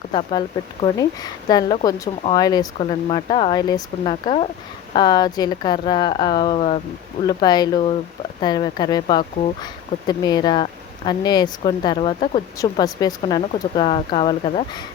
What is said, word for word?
తపాలు పెట్టుకొని దానిలో కొంచెం ఆయిల్ వేసుకోవాలన్నమాట. ఆయిల్ వేసుకున్నాక జీలకర్ర, ఉల్లిపాయలు, కరివేపాకు, కొత్తిమీర అన్నీ వేసుకున్న తర్వాత కొంచెం పసుపు వేసుకున్నాను, కొంచెం కావాలి కదా.